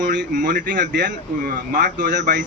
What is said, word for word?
monitoring अध्ययन मार्च दो हज़ार बाईस